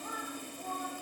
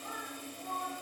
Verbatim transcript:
(no speech)